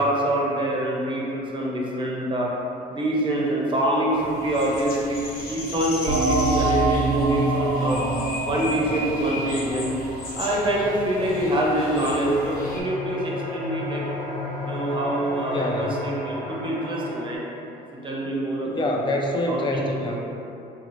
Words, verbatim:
out there and people from different uh, regions and farming should be always keeps on changing and moving from uh, one region to one region. I kind of feel like we have this knowledge. So can you please explain me like you know how uh, Yeah, this thing it could be interesting, right? So tell me more yeah, that's so about it. interesting. Uh,